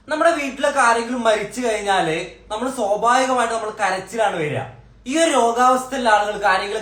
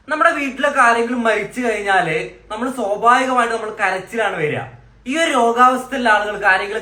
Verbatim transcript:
നമ്മുടെ വീട്ടിലൊക്കെ ആരെങ്കിലും മരിച്ചു കഴിഞ്ഞാല് നമ്മൾ സ്വാഭാവികമായിട്ട് നമ്മൾ കരച്ചിലാണ് വരിക. ഈ ഒരു രോഗാവസ്ഥയിലുള്ള ആളുകൾക്ക് ആരെങ്കിലും